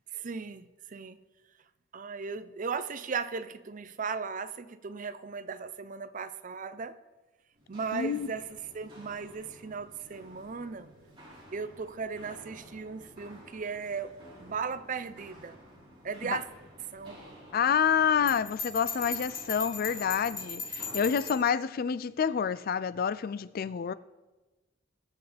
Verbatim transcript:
Sim, sim. Ah, eu, eu assisti aquele que tu me falasse, que tu me recomendasse a semana passada, mas, essa, se- mas esse final de semana eu tô querendo assistir um filme que é Bala Perdida. É de Ba- ação. Ah, você gosta mais de ação, verdade. Eu já sou mais do filme de terror, sabe? Adoro filme de terror.